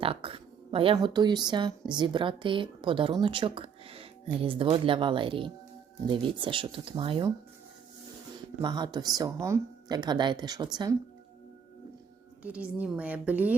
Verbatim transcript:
Так, а я готуюся зібрати подаруночок на Різдво для Валерії. Дивіться, що тут маю. Багато всього. Як гадаєте, що це? Різні меблі.